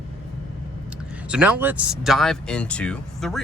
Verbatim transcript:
So now let's dive into the rear.